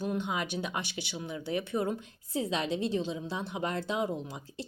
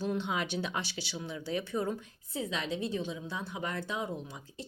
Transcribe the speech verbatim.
Bunun haricinde aşk açılımları da yapıyorum. Sizler de videolarımdan haberdar olmak için